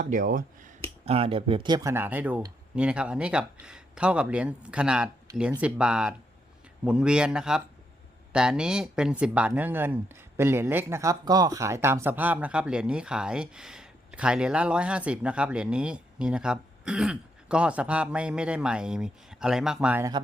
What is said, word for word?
เดี๋ยวอ่าเดี๋ยวเปรียบเทียบขนาดให้ดูนี่นะครับอันนี้กับเท่ากับเหรียญขนาดเหรียญสิบบาทหมุนเวียนนะครับแต่อันนี้เป็นสิบบาทเนื้อเงินเป็นเหรียญเล็กนะครับก็ขายตามสภาพนะครับเหรียญนี้ขายขายเหรียญละร้อยห้าสิบนะครับเหรียญนี้นี่นะครับ ก็สภาพไม่ไม่ได้ใหม่อะไรมากมายนะครับ